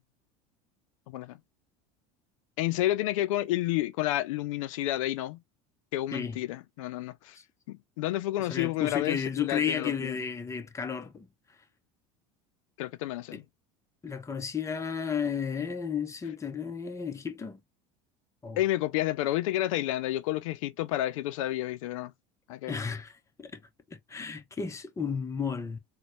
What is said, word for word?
Voy a poner acá. ¿En serio tiene que ver con, il- con la luminosidad de ahí, no? Que es Sí. mentira. No, no, no. ¿Dónde fue Yo conocido le por primera puse vez que yo la creía que de, tecnología? de- de calor. Creo que te me la sé. La conocida eh, es eh, Egipto. Ey, Oh. me copiaste, pero viste que era Tailandia. Yo coloqué Egipto para ver si tú sabías, viste, pero no. Nada que ver. ¿Qué es un mol?